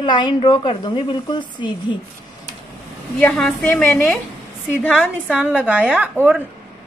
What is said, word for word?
Line draw कर दूंगी बिल्कुल सीधी। यहाँ से मैंने सीधा निशान लगाया और